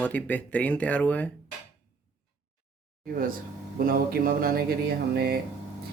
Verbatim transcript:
बहुत ही बेहतरीन तैयार हुआ है। बस गुनाहों कीमा बनाने के लिए हमने